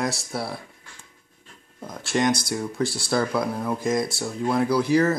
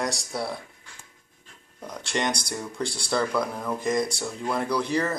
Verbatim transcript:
last uh, uh, chance to push the start button and OK it. So you want to go here